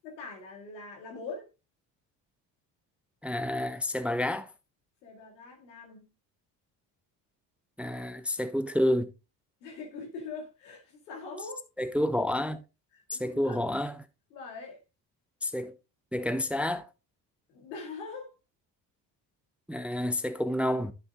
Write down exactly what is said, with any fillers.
Xe tải là là là bốn. À, xe ba gác. Xe ba gác năm. À, xe cứu thương. Xe cứu thương sáu. Xe cứu hỏa. Xe cứu hỏa. bảy. Xe, xe cảnh sát. tám. À, xe công nông.